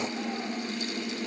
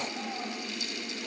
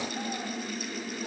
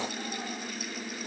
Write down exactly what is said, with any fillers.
(no speech)